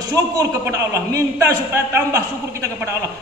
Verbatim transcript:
bersyukur kepada Allah, minta supaya tambah syukur kita kepada Allah.